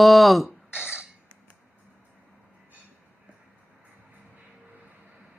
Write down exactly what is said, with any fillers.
Oh.